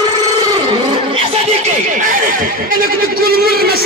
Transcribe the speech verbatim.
حسدك أنا كنت كل مرة